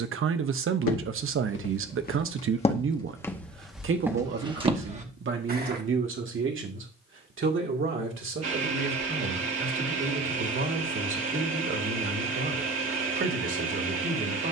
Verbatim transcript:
a kind of assemblage of societies that constitute a new one, capable of increasing by means of new associations, till they arrive to such a degree of power as to be able to provide for the security of the united body. Prejudices of the heathen